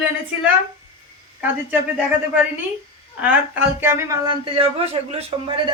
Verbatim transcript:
এনেছিলাম, কাজের চাপে দেখাতে পারিনি। আর কালকে আমি মাল আনতে যাবো, সেগুলো সোমবারে